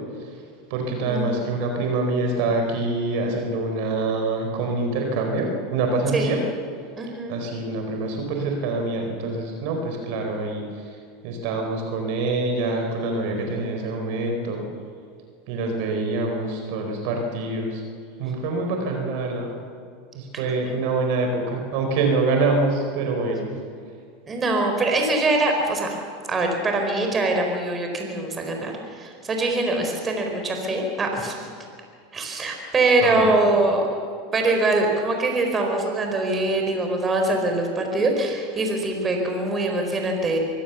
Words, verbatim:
porque además que una prima mía está aquí haciendo una, como un intercambio, una Sí. pasantía, Ujú. así una prima súper cercana mía. Entonces, no, pues claro, ahí estábamos con ella, con la novia que tenía en ese momento, y las veíamos todos los partidos. Mm, Fue muy bacano, la verdad. Pues fue una buena época, aunque no ganamos, pero bueno. No, pero eso ya era, o sea, a ver, para mí ya era muy obvio que no íbamos a ganar. O sea, yo dije, no, eso es tener mucha fe. Ah, Ah, pero, pero igual, como que sí estábamos jugando bien, íbamos avanzando en los partidos, y eso sí fue como muy emocionante